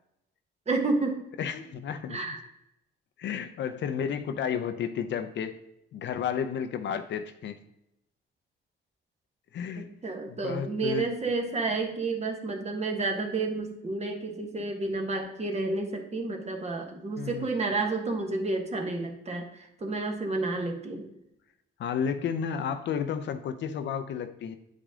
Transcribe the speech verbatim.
और फिर मेरी कुटाई होती थी जम के, घर वाले मिल के मारते थे। अच्छा, तो बहुत। मेरे से ऐसा है कि बस मतलब मैं ज्यादा देर मुझ- मैं किसी से बिना बात किए रह नहीं सकती। मतलब अ, मुझसे कोई हम्म। नाराज हो तो मुझे भी अच्छा नहीं लगता है, तो मैं उसे मना लेती हूँ। हाँ, लेकिन आप तो एकदम संकोची स्वभाव की लगती हैं।